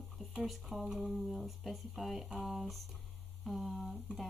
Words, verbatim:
the first column will specify as uh, that